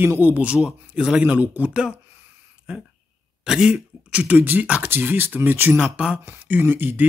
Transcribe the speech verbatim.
au besoin, ils allaient dans le quota. C'est-à-dire, tu te dis activiste, mais tu n'as pas une idée